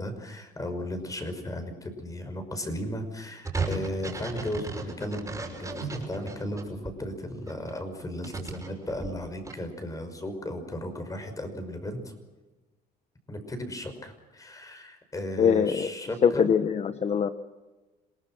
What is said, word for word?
أو اللي أنت شايفها يعني بتبني علاقة سليمة. آه، تعالى نتجوز بقى، نتكلم بالنسبة، تعالى نتكلم في فترة ال- أو في الالتزامات بقى اللي عليك ك- كزوج أو كراجل رايح يتقدم لبنت. ونبتدي بالشبكة. آه، إيه الشبكة دي الشبكة. إيه؟ عشان أنا